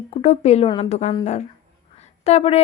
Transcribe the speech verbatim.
কুটো পেলো না দোকানদার। তারপরে